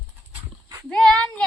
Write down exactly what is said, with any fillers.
वेळ आणली